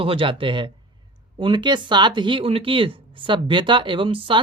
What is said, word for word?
हो जाते हैं। उनके साथ ही उनकी सभ्यता एवं